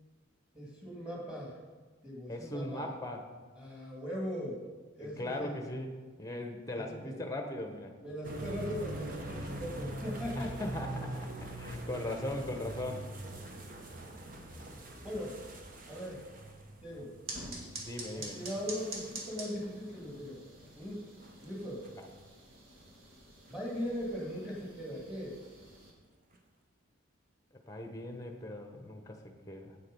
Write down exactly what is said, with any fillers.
Es un mapa de Es un Bolívar. mapa. A huevo. Eh, Ese es Claro que el. sí. Eh, te la supiste rápido, mira. Me la supe rápido porque me equivoco. Con razón, con razón. Bueno, a ver, Diego. Dime, dime. Tira uno un poquito más difícil que lo tuyo. ¿Mm? ¿Listo? Va y viene, pero nunca se queda. ¿Qué es? Va y viene, pero nunca se queda.